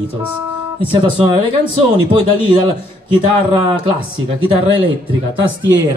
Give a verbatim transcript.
Ha iniziato a suonare le canzoni, poi da lì dalla chitarra classica, chitarra elettrica, tastiera.